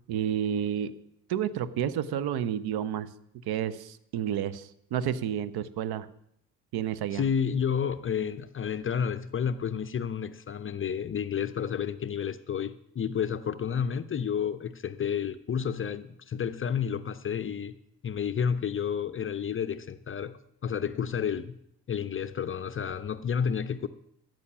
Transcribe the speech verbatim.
Y tuve tropiezos solo en idiomas, que es inglés. No sé si en tu escuela tienes allá. Sí, yo eh, al entrar a la escuela pues me hicieron un examen de, de inglés para saber en qué nivel estoy y pues afortunadamente yo exenté el curso, o sea, exenté el examen y lo pasé y, y me dijeron que yo era libre de exentar, o sea, de cursar el, el inglés, perdón, o sea, no, ya no tenía que cursar